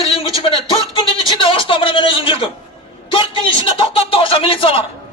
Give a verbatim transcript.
Gücü menен dört gündün içinde Ошто менен мен өзüm жүрдüm. dört gün içinde toktottu Ошо милициялар.